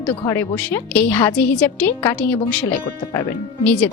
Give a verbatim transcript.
তো ঘরে বসে এই হাজি হিজাবটি কাটিং এবং সেলাই করতে পারবেন নিজে।